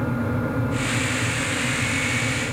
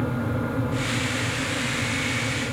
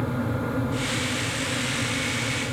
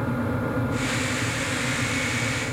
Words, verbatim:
(no speech)